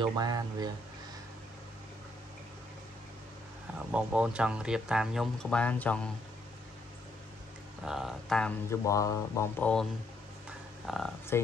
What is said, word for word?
vô ban về bong bồn trong riệp tam nhung của ban trong tam vô bò bong bồn